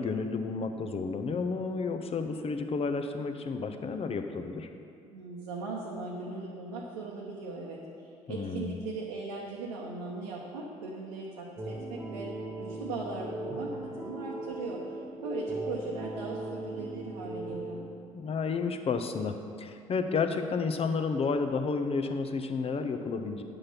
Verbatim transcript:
gönüllü bulmakta zorlanıyor mu yoksa bu süreci kolaylaştırmak için başka neler yapılabilir? Hımm, zaman zaman gönüllü bulmak zor olabiliyor, evet. Hımm, Etkinlikleri eğlenceli ve anlamlı yapmak, ödülleri takdir etmek ve güçlü bağlar kurmak katılımı arttırıyor. Böylece projeler daha sürdürülebilir hale geliyor. ha, iyiymiş bu aslında. Evet, gerçekten insanların doğayla daha uyumlu yaşaması için neler yapılabilecek